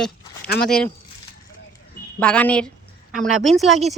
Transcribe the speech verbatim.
আমাদের বাগানের আমরা বিনস লাগিয়েছি।